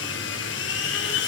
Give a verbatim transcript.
(no speech)